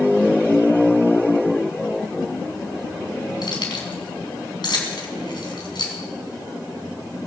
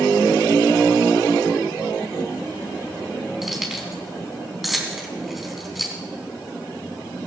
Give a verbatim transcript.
(no speech)